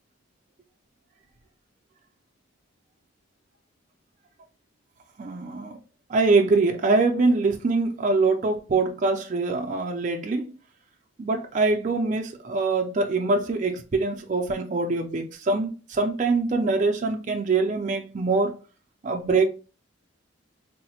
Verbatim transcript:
Uh, I agree. I have been listening a lot of podcasts uh, lately, but I do miss uh, the immersive experience of an audiobook. Some sometimes the narration can really make more uh, break